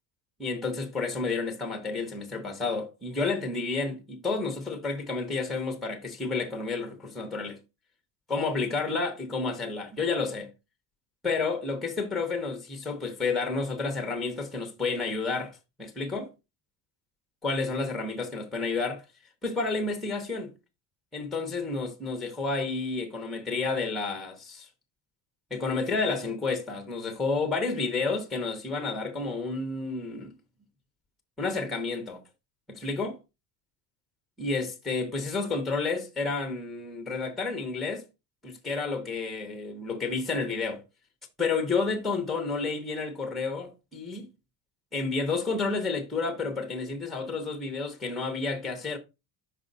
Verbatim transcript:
Y entonces por eso me dieron esta materia el semestre pasado. Y yo la entendí bien. Y todos nosotros prácticamente ya sabemos para qué sirve la economía de los recursos naturales. Cómo aplicarla y cómo hacerla. Yo ya lo sé. Pero lo que este profe nos hizo pues fue darnos otras herramientas que nos pueden ayudar. ¿Me explico? ¿Cuáles son las herramientas que nos pueden ayudar? Pues para la investigación. Entonces nos, nos dejó ahí econometría de las econometría de las encuestas. Nos dejó varios videos que nos iban a dar como un un acercamiento. ¿Me explico? Y este, pues esos controles eran redactar en inglés, pues que era lo que lo que viste en el video. Pero yo de tonto no leí bien el correo y envié dos controles de lectura, pero pertenecientes a otros dos videos que no había que hacer.